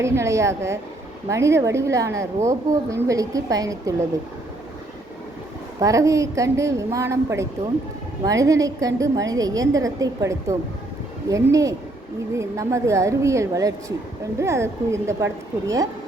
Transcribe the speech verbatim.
படிநிலையாக மனித வடிவிலான ரோபோ விண்வெளிக்கு பயணித்துள்ளது. பறவையை கண்டு விமானம் படைத்தோம், மனிதனை கண்டு மனித இயந்திரத்தை படைத்தோம். என்னே இது நமது அறிவியல் வளர்ச்சி என்று அதற்கு இந்த படத்துக்குரிய